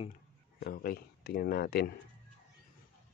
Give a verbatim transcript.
Okay, tingnan natin.